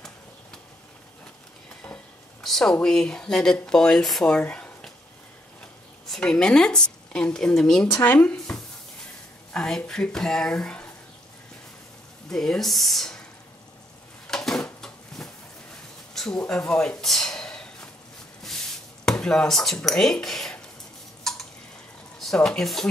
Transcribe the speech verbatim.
So we let it boil for three minutes, and in the meantime I prepare this to avoid the glass to break. So if we